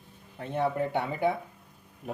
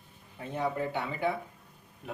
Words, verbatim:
અહીંયા આપણે ટામેટા